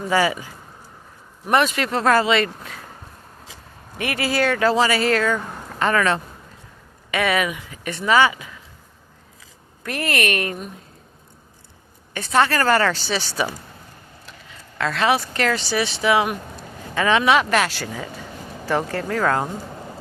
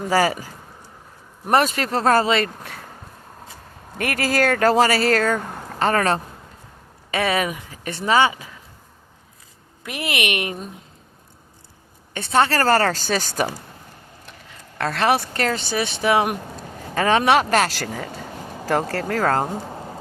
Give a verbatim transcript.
that most people probably need to hear, don't want to hear, I don't know. And it's not being, it's talking about our system, our healthcare system, and I'm not bashing it, don't get me wrong.